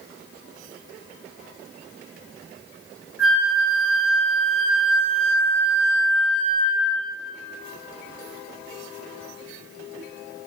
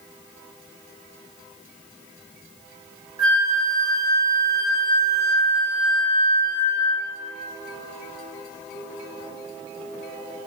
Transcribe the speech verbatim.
(no speech)